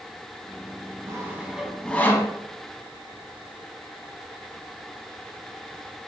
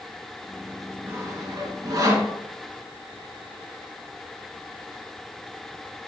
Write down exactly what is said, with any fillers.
(no speech)